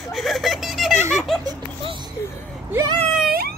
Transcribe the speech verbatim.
Yay!